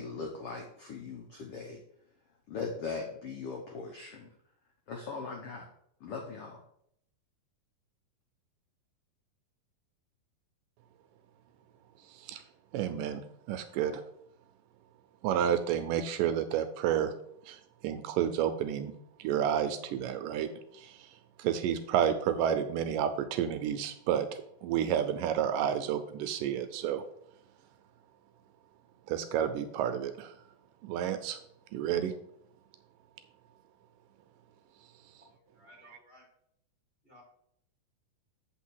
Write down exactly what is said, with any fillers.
look like for you today. Let that be your portion. That's all I got. Love y'all. Amen. That's good. One other thing, make sure that that prayer includes opening your eyes to that, right? Because he's probably provided many opportunities, but we haven't had our eyes open to see it. So that's got to be part of it. Lance, you ready?